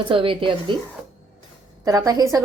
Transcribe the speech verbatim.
चव येते अगदी. तर आता हे सगळं